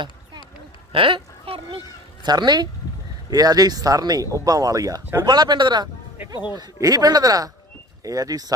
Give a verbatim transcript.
ਹੈ ਸਰਨੀ ਸਰਨੀ ਇਹ ਆ ਜੀ ਸਰਨੀ ਉੱਬਾਂ ਵਾਲੀ ਆ। ਉੱਬਾਂ ਵਾਲਾ ਪਿੰਡ ਤੇਰਾ? ਇੱਕ ਹੋਰ ਇਹੀ ਪਿੰਡ ਤੇਰਾ? ਇਹ ਆ ਜੀ